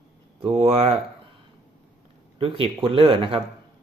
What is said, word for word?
ตัวลิควิดคูลเลอร์นะครับ